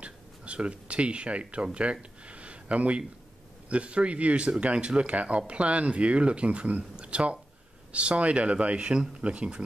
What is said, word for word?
a sort of T-shaped object, and we the three views that we're going to look at are plan view, looking from the top, side elevation, looking from